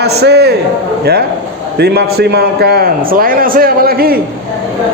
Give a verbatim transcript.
A C ya, dimaksimalkan. Selain A C apalagi?